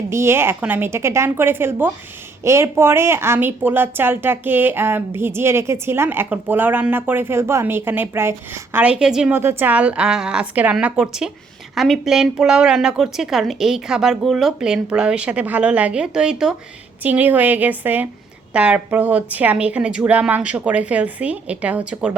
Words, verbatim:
দিয়ে এখন আমি এটাকে ডান করে ফেলবো। এরপরে আমি পোলাও চালটাকে ভিজিয়ে রেখেছিলাম, এখন পোলাও রান্না করে ফেলবো। আমি এখানে প্রায় আড়াই কেজির মতো চাল আজকে রান্না করছি। আমি প্লেন পোলাও রান্না করছি কারণ এই খাবারগুলো প্লেন পোলাওয়ের সাথে ভালো লাগে। তো এই তো চিংড়ি হয়ে গেছে, তারপর হচ্ছে আমি এখানে ঝুরা মাংস করে ফেলছি, এটা হচ্ছে